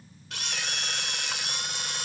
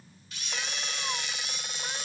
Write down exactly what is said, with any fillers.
(no speech)